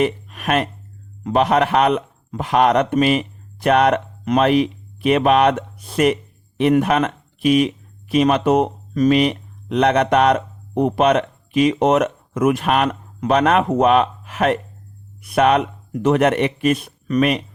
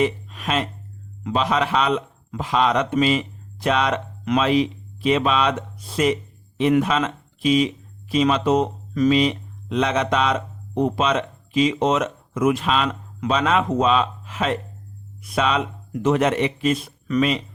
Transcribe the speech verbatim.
हैं। बहरहाल भारत में चार मई के बाद से ईंधन की कीमतों में लगातार ऊपर की ओर रुझान बना हुआ है। साल दो हज़ार इक्कीस में